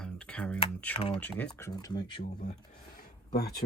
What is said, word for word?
and carry on charging it because I want to make sure the battery